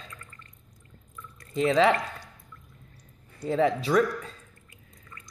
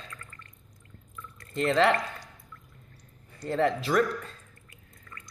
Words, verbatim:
Hear that? Hear that drip?